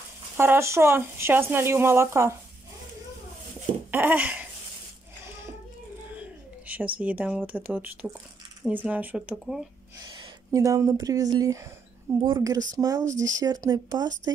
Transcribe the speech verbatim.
Хорошо, сейчас налью молока. Эх. Сейчас едим вот эту вот штуку. Не знаю, что это такое. Недавно привезли бургер смайл с десертной пастой.